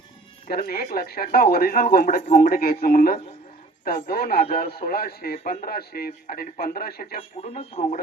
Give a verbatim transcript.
कारण एक लक्षात ओरिजिनल कोंबडे कोंबडे घ्यायचं म्हणलं तर दोन हजार सोळाशे पंधराशे आणि पंधराशेच्या पुढूनच कोंबडं